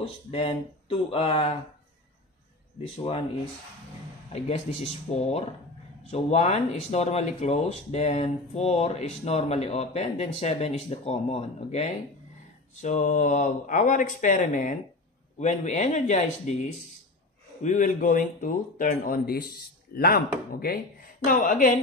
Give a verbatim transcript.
Then two, uh, this one is, I guess this is four. So one is normally closed, then four is normally open, then seven is the common, okay? So our experiment, when we energize this, we will going to turn on this lamp, okay? Now again,